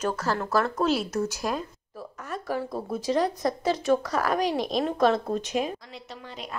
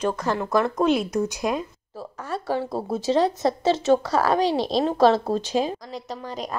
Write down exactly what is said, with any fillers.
ચોખાનું કણકું લીધું છે। તો આ કણકું ગુજરાત સત્તર ચોખા આવે ને એનું કણકું છે અને તમારે